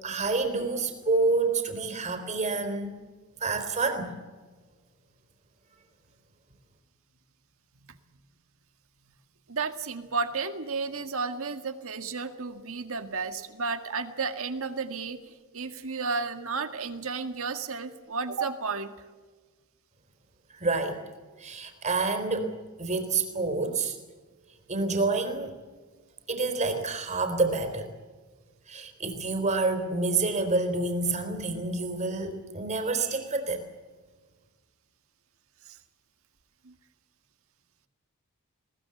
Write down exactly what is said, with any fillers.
I do sports to be happy and have fun. That's important. There is always the pressure to be the best. But at the end of the day, if you are not enjoying yourself, what's the point? Right. And with sports, enjoying it is like half the battle. If you are miserable doing something, you will never stick with it.